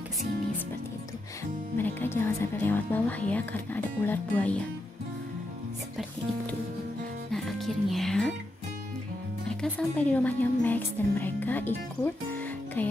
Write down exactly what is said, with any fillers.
ke sini seperti itu. Mereka jangan sampai lewat bawah ya, karena ada ular buaya. Seperti itu. Nah, akhirnya mereka sampai di rumahnya Max dan mereka ikut